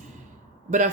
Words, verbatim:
But I